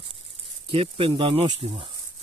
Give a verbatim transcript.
και πεντανόστιμα.